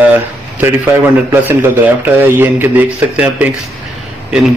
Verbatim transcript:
Thirty five hundred plus इनका graft आया। ये इनके देख सकते हैं पिक्स, इन